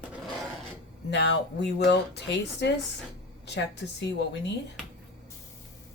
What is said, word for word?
Now we will taste this, check to see what we need.